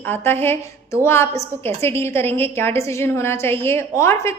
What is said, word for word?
आता है तो आप इसको कैसे डील करेंगे, क्या डिसीजन होना चाहिए, और फिर